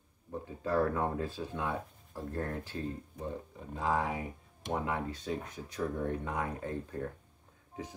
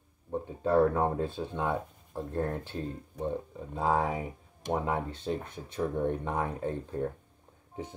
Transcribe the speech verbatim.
But the third number, this is not a guarantee, but a nine, one ninety-six should trigger a nine eight pair.